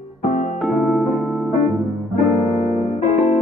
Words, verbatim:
(no speech)